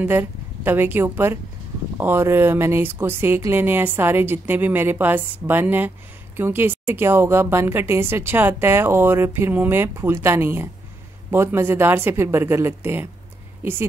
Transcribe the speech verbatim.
अंदर तवे के ऊपर और मैंने इसको सेक लेने हैं सारे जितने भी मेरे पास बन हैं, क्योंकि इससे क्या होगा बन का टेस्ट अच्छा आता है और फिर मुंह में फूलता नहीं है, बहुत मज़ेदार से फिर बर्गर लगते हैं। इसी